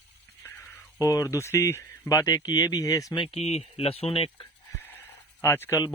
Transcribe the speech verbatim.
और दूसरी बात एक ये भी है इसमें कि लहसुन एक आजकल